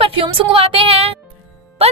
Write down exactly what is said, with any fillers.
Perfume मंगवाते हैं।